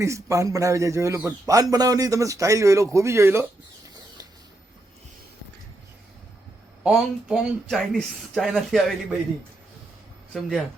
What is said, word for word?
પાન બનાવે છે જોઈ લો, પણ પાન બનાવવાની તમે સ્ટાઇલ જોઈ લો, ખૂબી જોઈ લો. ઓંગ પોંગ ચાઇનીઝ, ચાઇનાથી આવેલી બૈરી, સમજ્યા?